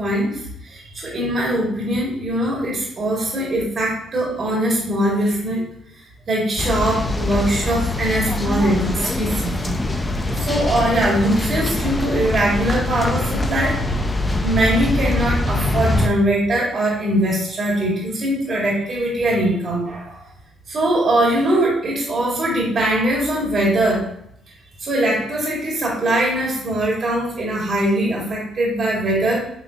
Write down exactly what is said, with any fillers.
points. So, in my opinion, you know, it's also a factor on a small business like shop, workshop, and a small industries. So, on access to a regular power supply, many cannot afford generator or investor, reducing productivity and income. So, uh, you know, it's also dependence on weather. So, electricity supply in a small towns in a highly affected by weather